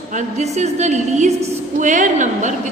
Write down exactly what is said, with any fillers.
and this is the least square number